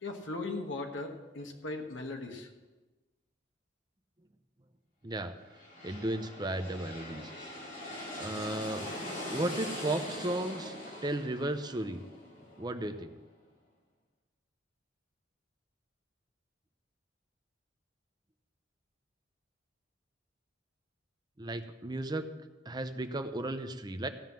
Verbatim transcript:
Yeah, flowing water inspired melodies. Yeah, it do inspire the melodies. Uh, what if folk songs tell river story? What do you think? Like music has become oral history, like